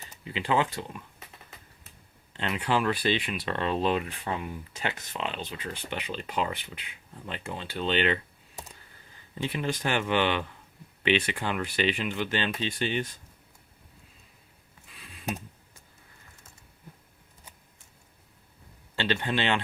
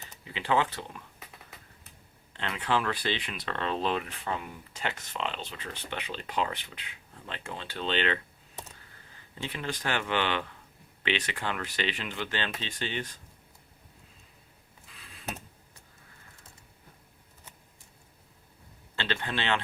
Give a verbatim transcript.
you can talk to them. And conversations are loaded from text files, which are specially parsed, which I might go into later. And you can just have uh, basic conversations with the N P Cs. And depending on